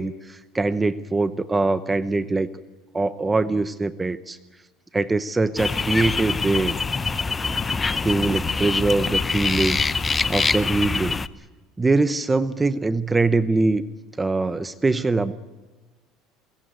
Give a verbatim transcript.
candid photo, uh, candid like au- audio snippets. It is such a creative way to like preserve the feeling of the reading. There is something incredibly uh, special